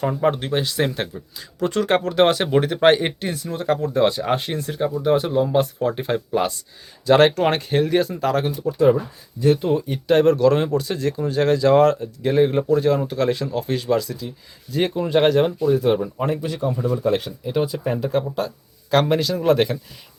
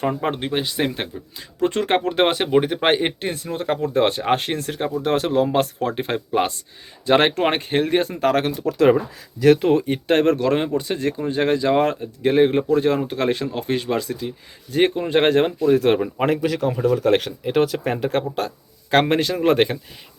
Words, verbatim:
Front part দুই পাশে same থাকবে। প্রচুর কাপড় দেওয়া আছে, বডিতে প্রায় এইট্টি ইঞ্চির মতো কাপড় দেওয়া আছে, আশি ইঞ্চির কাপড় দেওয়া আছে, লম্বা আছে ফর্টি ফাইভ প্লাস। যারা একটু অনেক হেলদি আছেন তারা কিন্তু পড়তে পারবেন, যেহেতু ঈদটা এবার গরমে পড়ছে, যে কোনো জায়গায় যাওয়া গেলে এগুলো পরে যাওয়ার মতো কালেকশন, অফিস ভার্সিটি যে কোনো জায়গায় যাবেন পরে যেতে পারবেন, অনেক বেশি কমফোর্টেবল কালেকশন। এটা হচ্ছে প্যান্টের কাপড়টা, কম্বিনেশনগুলো দেখেন,